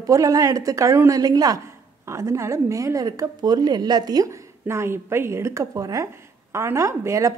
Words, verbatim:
பொருளெல்லாம் எடுத்து கழுவணும் இல்லைங்களா, அதனால் மேலே இருக்க பொருள் எல்லாத்தையும் நான் இப்போ எடுக்க போகிறேன். ஆனால் வேலை